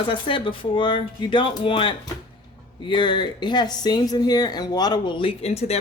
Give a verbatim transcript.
As I said before, you don't want your, it has seams in here and water will leak into that